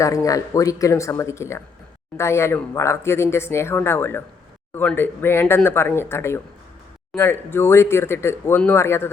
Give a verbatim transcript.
അറിഞ്ഞാൽ ഒരിക്കലും സമ്മതിക്കില്ല. എന്തായാലും വളർത്തിയതിൻ്റെ സ്നേഹം ഉണ്ടാവുമല്ലോ, അതുകൊണ്ട് വേണ്ടെന്ന് പറഞ്ഞ് തടയും. നിങ്ങൾ ജോലി തീർത്തിട്ട് ഒന്നും അറിയാത്തത്